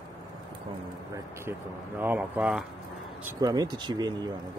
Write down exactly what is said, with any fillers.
con vecchie cose. No, ma qua sicuramente ci venivano.